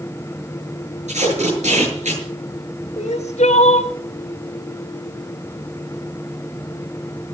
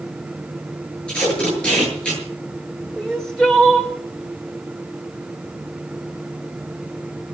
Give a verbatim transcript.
Please don't.